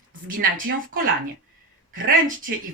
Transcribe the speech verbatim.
Zginajcie ją w kolanie. Kręćcie i